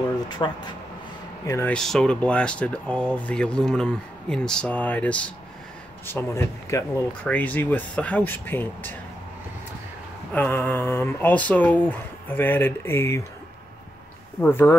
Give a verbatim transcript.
or the truck, and I soda blasted all the aluminum inside as someone had gotten a little crazy with the house paint. Um, also, I've added a reverse